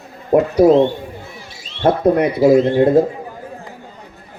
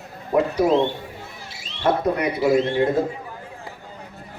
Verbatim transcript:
ಒಟ್ಟು ಹತ್ತು ಮ್ಯಾಚ್ಗಳು ಇದನ್ನು ಹಿಡಿದು